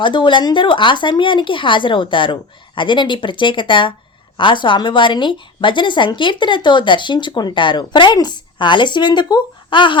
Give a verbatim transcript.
వధువులందరూ ఆ సమయానికి హాజరవుతారు. అదేనండి ప్రత్యేకత. ఆ స్వామివారిని భజన సంకీర్తనతో దర్శించుకుంటారు. ఫ్రెండ్స్, ఆలస్యం ఎందుకు? ఆ